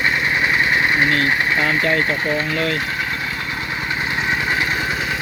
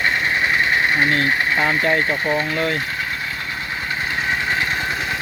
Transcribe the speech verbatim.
อันนี้ตามใจเจ้าของเลย